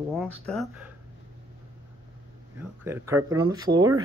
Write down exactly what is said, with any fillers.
Washed up. Yep, got a carpet on the floor.